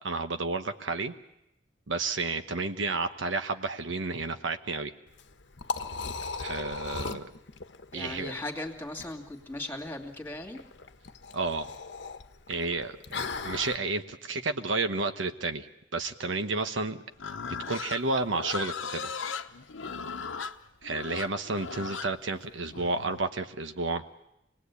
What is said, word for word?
انا هبقى ادور لك عليه. بس يعني التمارين دي قعدت عليها حبة حلوين، هي نفعتني قوي. آه يعني يعني حاجة انت مثلا كنت ماشي عليها قبل كده يعني؟ اه يعني مش يعني انت كده كده بتغير من وقت للتاني، بس التمارين دي مثلا بتكون حلوة مع شغلك وكده. آه، اللي هي مثلا تنزل تلات ايام في الاسبوع، اربع ايام في الاسبوع.